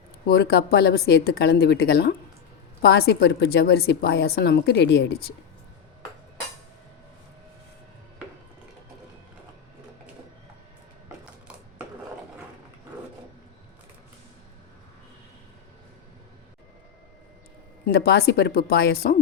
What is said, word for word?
ஒரு கப் அளவு சேர்த்து கலந்து விட்டுக்கலாம். பாசிப்பருப்பு ஜவ்வரிசி பாயாசம் நமக்கு ரெடி ஆகிடுச்சு. இந்த பாசிப்பருப்பு பாயாசம்